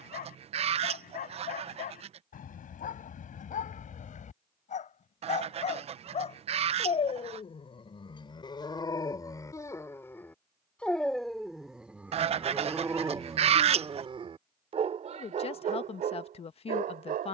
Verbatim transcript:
Just help himself to a few of the